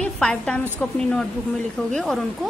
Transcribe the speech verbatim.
five time उसको अपनी notebook में लिखोगे और उनको